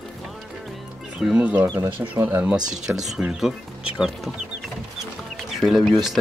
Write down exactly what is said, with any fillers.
Suyumuz da arkadaşlar şu an elma sirkeli suyuydu. Çıkarttım. Şöyle bir göster.